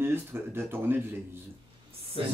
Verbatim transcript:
ministre de ton Église.